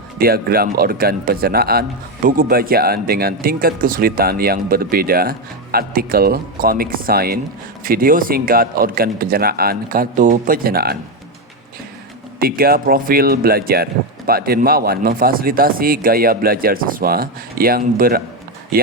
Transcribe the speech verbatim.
diagram organ pencernaan, buku bacaan dengan tingkat kesulitan yang berbeda, artikel, komik sains, video singkat organ pencernaan, kartu pencernaan. tiga. Profil belajar. Pak Dermawan memfasilitasi gaya belajar siswa yang ber